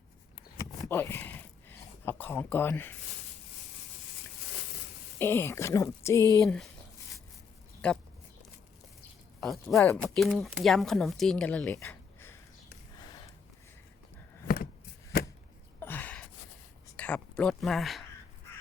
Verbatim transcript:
โอ้ยเอาของก่อนเอ๊ะขนมจีนกับเออว่ามากินยำขนมจีนกันเลยขับรถมา